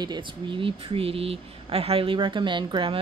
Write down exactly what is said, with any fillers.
It's really pretty. I highly recommend. Grandma